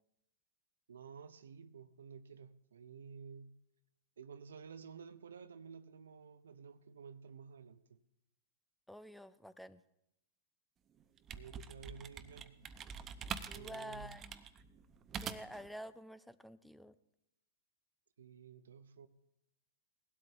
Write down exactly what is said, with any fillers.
No, sí, pues cuando quieras. Ahí, y cuando salga la segunda temporada también la tenemos, la tenemos que comentar más adelante. Obvio, bacán. Oye, que te vaya muy bien. Igual, Hablamos. qué agrado conversar contigo. Sí, de todas formas.